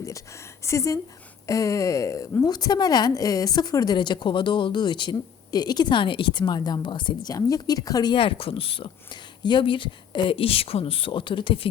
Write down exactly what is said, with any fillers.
Sizin e, muhtemelen e, sıfır derece kovada olduğu için e, iki tane ihtimalden bahsedeceğim. Ya bir kariyer konusu, ya bir e, iş konusu, otorite figürü